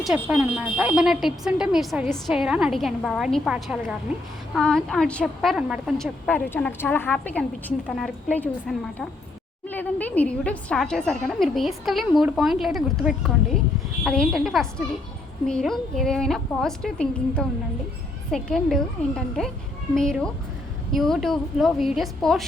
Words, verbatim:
చెప్పాను అనమాట. ఏమైనా టిప్స్ ఉంటే మీరు సజెస్ట్ చేయరా అని అడిగాను భవానీ పాచాల్ గారిని. అది చెప్పారనమాట, తను చెప్పారు. నాకు చాలా హ్యాపీగా అనిపించింది తన రిప్లై చూసి అనమాట. లేదండి, మీరు యూట్యూబ్ స్టార్ట్ చేశారు కదా, మీరు బేసికల్లీ మూడు పాయింట్లు అయితే గుర్తుపెట్టుకోండి. అదేంటంటే ఫస్ట్ది మీరు ఏదేమైనా పాజిటివ్ థింకింగ్తో ఉండండి. సెకండ్ ఏంటంటే మీరు యూట్యూబ్లో వీడియోస్ పోస్ట్